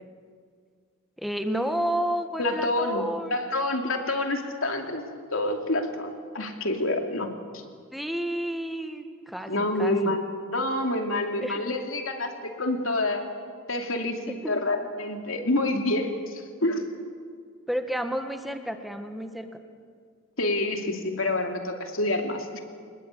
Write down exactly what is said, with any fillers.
Eh, no, fue Platón, Platón. Platón, Platón, es que estaba entre esos dos, Platón. Ah, qué hueva, no, Sí, casi, no, muy casi. mal, no, muy mal, muy mal. Leslie, ganaste con toda. Te felicito realmente. Muy bien. Pero quedamos muy cerca, quedamos muy cerca. Sí, sí, sí, pero bueno, me toca estudiar más.